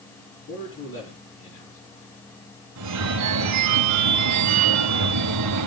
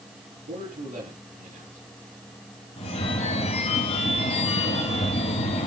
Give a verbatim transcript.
Quarter to eleven, he announced.